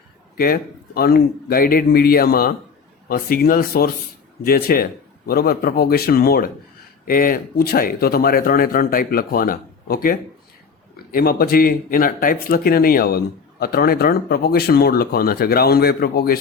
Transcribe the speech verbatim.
કે અનગાઇડેડ મીડિયામાં signal source જે છે બરાબર, પ્રોપોગેશન મોડ એ પૂછાય તો તમારે ત્રણે ત્રણ ટાઈપ લખવાના. ઓકે, એમાં પછી એના ટાઈપ્સ લખીને નહીં આવવાનું, આ ત્રણે ત્રણ પ્રોપોગેશન મોડ લખવાના છે. Ground wave propagation,